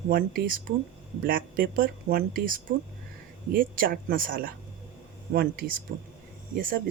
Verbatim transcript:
one teaspoon black pepper, one teaspoon ये chaat masala, one teaspoon, ये सब